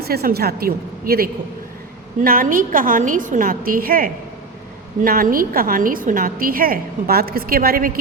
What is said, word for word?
से समझाती हूँ। ये देखो, नानी कहानी सुनाती है, नानी कहानी सुनाती है, बात किसके बारे में की